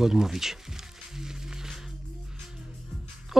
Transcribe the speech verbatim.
odmówić.